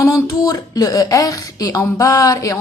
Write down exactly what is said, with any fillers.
On entoure le E R et en barre et en